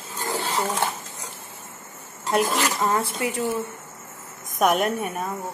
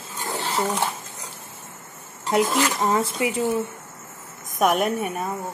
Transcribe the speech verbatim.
तो हल्की आंच पे जो सालन है ना वो